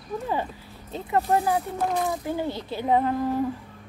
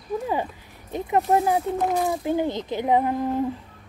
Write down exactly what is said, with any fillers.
Wala. Ika pa natin mga Pinoy, kailangan